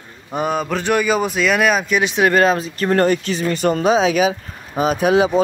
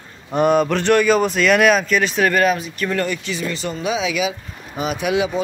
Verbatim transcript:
Bir joyga bo'lsa yana ham kelishtirib beramiz ikki million ikki yuz ming so'mda. Agar tanlab